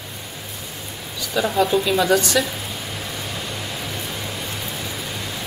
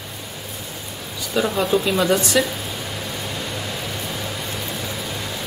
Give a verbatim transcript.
इस तरह हाथों की मदद से